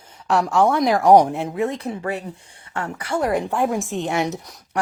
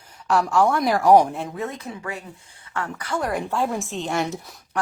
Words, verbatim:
um, all on their own, and really can bring um, color and vibrancy and